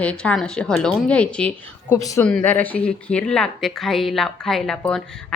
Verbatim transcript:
हे छान अशी हलवून घ्यायची. खूप सुंदर अशी ही खीर लागते खायला खायला पण.